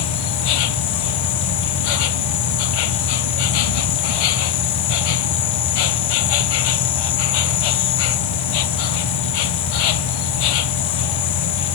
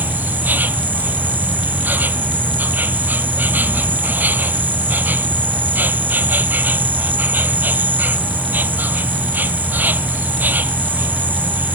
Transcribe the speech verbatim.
(no speech)